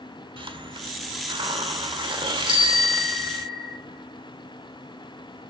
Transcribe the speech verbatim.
(no speech)